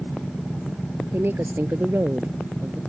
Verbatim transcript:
They make us think of the road, of the